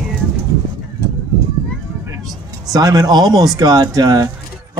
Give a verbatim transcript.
Simon almost got uh,